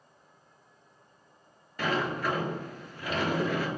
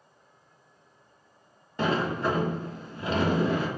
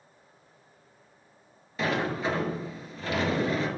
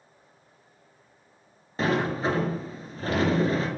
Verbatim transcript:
(no speech)